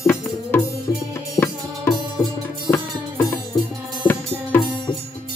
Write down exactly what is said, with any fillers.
(no speech)